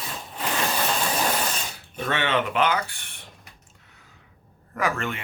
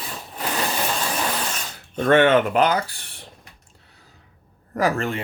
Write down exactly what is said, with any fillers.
right out of the box. Not really